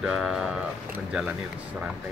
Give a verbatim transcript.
sudah menjalani serangkaian